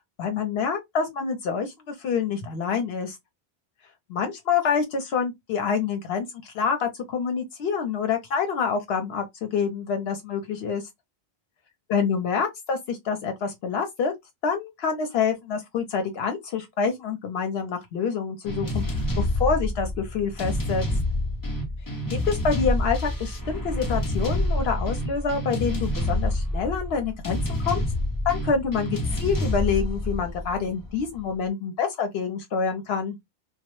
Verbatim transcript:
weil man merkt, dass man mit solchen Gefühlen nicht allein ist. Manchmal reicht es schon, die eigenen Grenzen klarer zu kommunizieren oder kleinere Aufgaben abzugeben, wenn das möglich ist. Wenn du merkst, dass dich das etwas belastet, dann kann es helfen, das frühzeitig anzusprechen und gemeinsam nach Lösungen zu suchen, bevor sich das Gefühl festsetzt. Gibt es bei dir im Alltag bestimmte Situationen oder Auslöser, bei denen du besonders schnell an deine Grenzen kommst? Dann könnte man gezielt überlegen, wie man gerade in diesen Momenten besser gegensteuern kann.